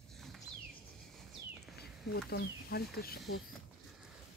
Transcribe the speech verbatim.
Вот он, альтышхус.